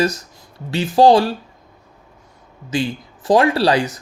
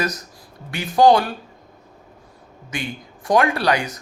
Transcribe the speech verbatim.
befall, the fault lies